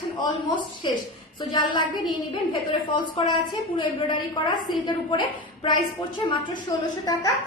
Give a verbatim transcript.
Almost শেষ। So যার লাগবে নিয়ে নেবেন। ভেতরে ফলস করা আছে, পুরো এমব্রয়ডারি করা, সিল্কের উপরে। প্রাইস পড়ছে মাত্র ষোলোশো টাকা।